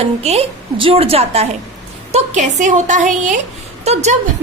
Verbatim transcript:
बनके जुड़ जाता है। तो कैसे होता है ये? तो जब